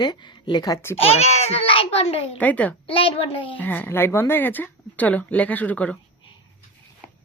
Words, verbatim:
লেখাচ্ছি, পড়াচ্ছি, তাই তো? হ্যাঁ, লাইট বন্ধ হয়ে গেছে। চলো লেখা শুরু করো।